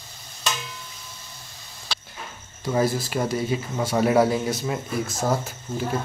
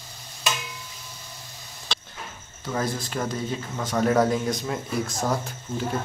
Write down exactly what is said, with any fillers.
तो गाइस उसके बाद एक एक मसाले डालेंगे इसमें एक साथ पूरे के